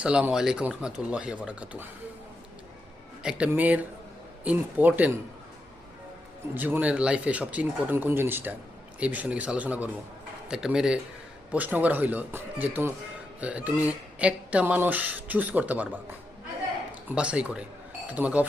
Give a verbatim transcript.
আসসালামু আলাইকুম রহমতুল্লাহি ওয়া বারাকাতুহু। একটা মেয়ের ইম্পর্টেন্ট জীবনের লাইফে সবচেয়ে ইম্পর্টেন্ট কোন জিনিসটা, এই বিষয়ে নিয়ে কিছু আলোচনা করব। একটা মেয়েরে প্রশ্ন করা হইল যে তুমি একটা মানুষ চুজ করতে পারবা বাছাই করে, তো তোমাকে